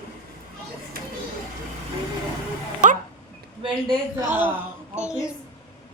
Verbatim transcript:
Well, days uh, office.